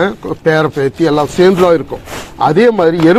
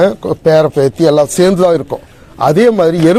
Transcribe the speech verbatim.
பேர பேத்தி எல்லாம் சேர்ந்து தான் இருக்கும். அதே மாதிரி